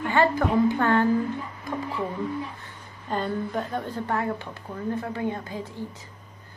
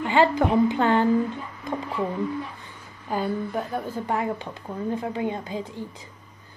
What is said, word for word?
I had put on plan popcorn, um, but that was a bag of popcorn, and if I bring it up here to eat